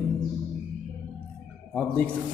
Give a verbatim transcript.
आप देख सकते